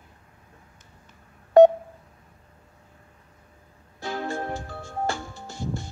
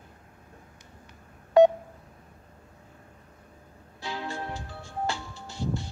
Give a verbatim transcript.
(no speech)